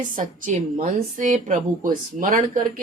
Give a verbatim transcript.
सच्चे मन से प्रभु को स्मरण करके